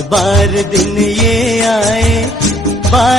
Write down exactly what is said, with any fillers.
बार दिन ये आए बार